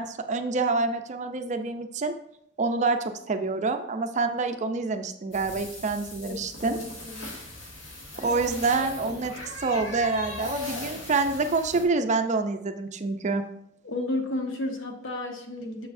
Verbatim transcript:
Önce How I Met Your Mother'ı izlediğim için onu daha çok seviyorum. Ama sen de ilk onu izlemiştin galiba. İlk Friends izlemiştin. O yüzden onun etkisi oldu herhalde. Ama bir gün Friends'de konuşabiliriz. Ben de onu izledim çünkü. Olur, konuşuruz. Hatta şimdi gidip